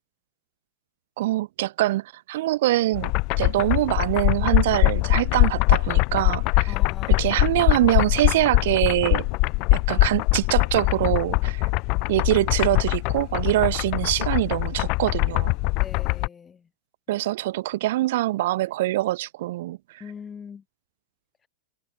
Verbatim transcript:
어 약간 한국은 이제 너무 많은 환자를 이제 할당 받다 보니까 이렇게 아. 한 명 한 명 세세하게 약간 간 직접적으로 얘기를 들어 드리고 막 이럴 수 있는 시간이 너무 적거든요. 네. 그래서 저도 그게 항상 마음에 걸려 가지고 음.